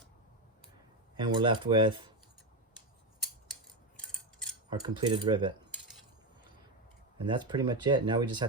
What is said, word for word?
And we're left with our completed rivet. And that's pretty much it. Now we just have